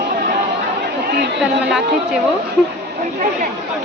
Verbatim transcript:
कीर्तनमा लाथे चेवो